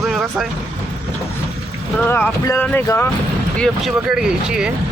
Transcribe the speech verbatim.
कसं आहे तर आपल्याला नाही का डी एफची बकेट घ्यायची आहे